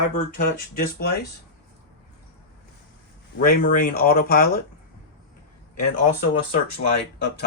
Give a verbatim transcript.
Cyber Touch displays, Raymarine autopilot, and also a searchlight up top.